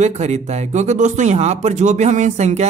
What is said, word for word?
खरीदता है, क्योंकि दोस्तों यहाँ पर जो भी हम इन संख्या